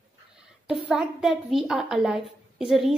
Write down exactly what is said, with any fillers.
The fact that we are alive is a reason